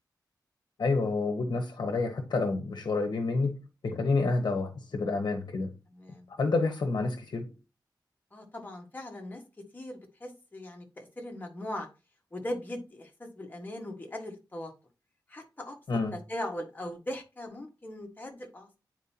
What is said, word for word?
أيوه، هو وجود ناس حواليّا حتى لو مش قريبين منّي بيخلّيني أهدى وأحس بالأمان كده. تمام. هل ده بيحصل مع ناس كتير؟ آه طبعًا، فعلًا ناس كتير بتحس يعني بتأثير المجموعة، وده بيدّي إحساس بالأمان وبيقلل التوتر، حتى أبسط إمم. تفاعل أو ضحكة ممكن تهدّي الأعصاب.